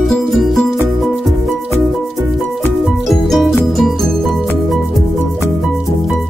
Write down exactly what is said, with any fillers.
(no speech)